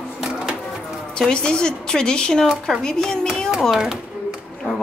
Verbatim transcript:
So is this a traditional Caribbean meal or?